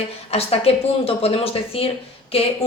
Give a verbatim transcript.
¿Hasta qué punto podemos decir que